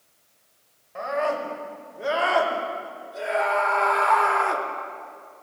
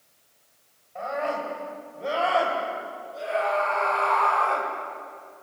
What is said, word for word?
(no speech)